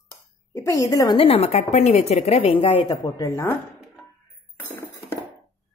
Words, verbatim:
இப்போ இதில் வந்து நம்ம கட் பண்ணி வச்சிருக்கிற வெங்காயத்தை போட்டுடலாம்.